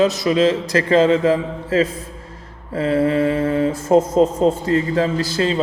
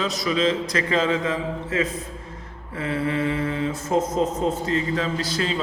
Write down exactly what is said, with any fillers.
Şöyle tekrar eden F, e, fof fof fof diye giden bir şey var.